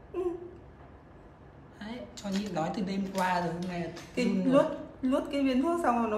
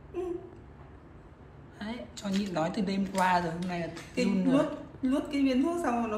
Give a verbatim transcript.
Đấy, cho nhịn nói từ đêm qua rồi, hôm nay là run rồi. Nuốt, nuốt cái viên thuốc xong rồi nó